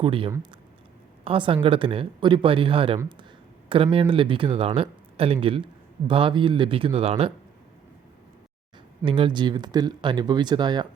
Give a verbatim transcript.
കൂടിയും ആ സങ്കടത്തിന് ഒരു പരിഹാരം ക്രമേണ ലഭിക്കുന്നതാണ്, അല്ലെങ്കിൽ ഭാവിയിൽ ലഭിക്കുന്നതാണ്. നിങ്ങൾ ജീവിതത്തിൽ അനുഭവിച്ചതായ